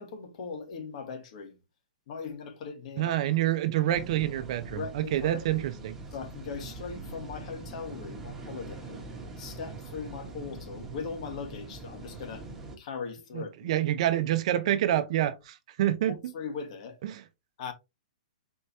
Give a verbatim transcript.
I put my portal in my bedroom. I'm not even going to put it near. Ah, and you're directly in your bedroom. Directly okay, that's interesting. So I can go straight from my hotel room on holiday, step through my portal with all my luggage that I'm just going to carry through. Yeah, you got it. Just got to pick it up. Yeah. Walk through with it. Uh,